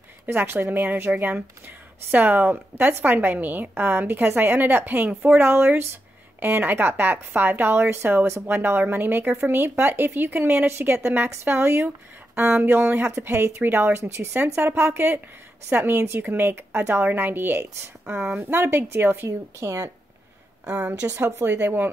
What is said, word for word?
It was actually the manager again. So that's fine by me, um, because I ended up paying four dollars and I got back five dollars, so it was a one dollar moneymaker for me. But if you can manage to get the max value, um, you'll only have to pay three dollars and two cents out of pocket. So that means you can make a dollar ninety-eight. Um, not a big deal if you can't. Um, just hopefully they won't